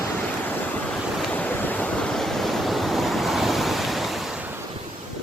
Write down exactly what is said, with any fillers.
(no speech)